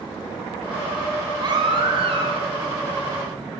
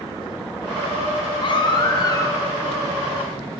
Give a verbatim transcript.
(no speech)